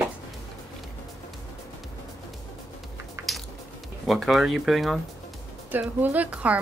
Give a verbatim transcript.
What color are you putting on? The Hoola Caramel.